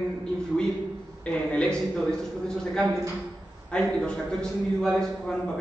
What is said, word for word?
influir en el éxito de estos procesos de cambio, hay, los factores individuales juegan un papel